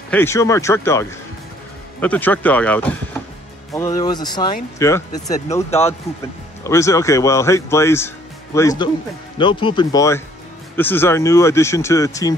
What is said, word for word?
Hey, show them our truck dog. Let the truck dog out. Although there was a sign yeah? that said no dog pooping. Oh, is it? Okay, well, hey, Blaze. Blaze, no, no pooping. No pooping, boy. This is our new addition to Team